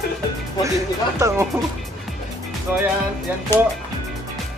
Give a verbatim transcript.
So ayan, yan po.